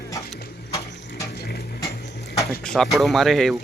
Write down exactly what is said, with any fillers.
સાંકડો મારે છે એવું